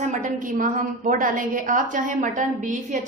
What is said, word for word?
Mutton कीमा हम वो डालेंगे। आप चाहे मटन, बीफ या